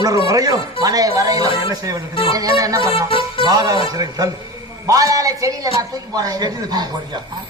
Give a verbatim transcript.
வரையும் வரையும் என்ன செய்ய வேண்டும் என்ன என்ன பண்ணணும் பாதாள சிறை தள்ளு பாதாள செடியில நான் தூக்கி போறேன் செடியில தூக்கி போறியா